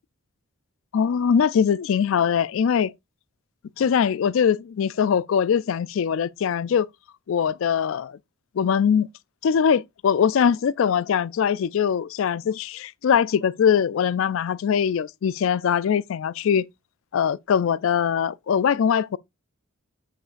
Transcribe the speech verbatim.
哦，那其实挺好的，因为就像我就你说火锅，我就想起我的家人，就我的我们就是会，我我虽然是跟我家人住在一起，就虽然是去住在一起，可是我的妈妈她就会有以前的时候，她就会想要去呃跟我的我外公外婆